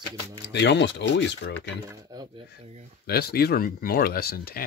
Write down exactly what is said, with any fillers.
They almost always broken. Yeah. Oh, yeah, there you go. This, these were more or less intact.